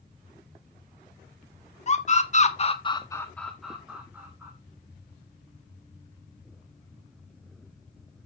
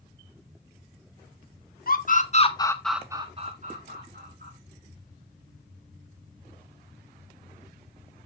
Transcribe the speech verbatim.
(no speech)